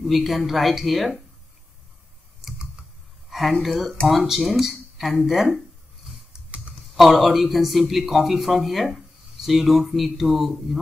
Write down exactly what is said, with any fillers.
we can write here handle on change, and then or, or you can simply copy from here, so you don't need to you know